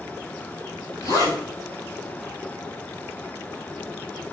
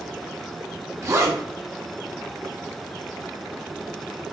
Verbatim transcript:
(no speech)